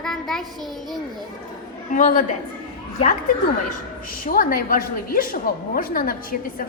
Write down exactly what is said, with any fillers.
Карандаші і лінійки. Молодець. Як ти думаєш, що найважливішого можна навчитися